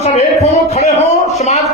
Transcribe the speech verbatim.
खड़े हो खड़े हो समाज